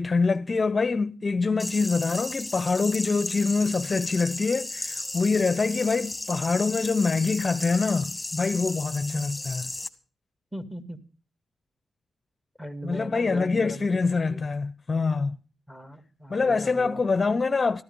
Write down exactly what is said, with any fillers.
ठंड लगती है। और भाई एक जो मैं चीज़ बता रहा हूँ कि पहाड़ों की जो चीज़ मुझे सबसे अच्छी लगती है वो ये रहता है कि भाई पहाड़ों में जो मैगी खाते हैं ना भाई, वो बहुत अच्छा लगता है। ठंड मतलब में भाई अलग ही मजा लगती है। एक्सपीरियंस रहता है। हाँ हाँ हाँ मतलब ऐसे मैं आपको बताऊंगा ना, आप